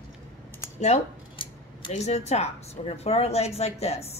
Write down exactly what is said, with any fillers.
Nope. These are the tops. We're going to put our legs like this.